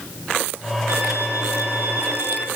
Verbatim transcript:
(no speech)